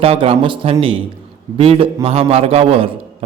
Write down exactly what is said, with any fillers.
ग्रामस्थांनी बीड महामार्गावर